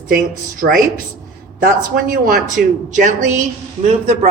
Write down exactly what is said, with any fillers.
distinct stripes, that's when you want to gently move the brush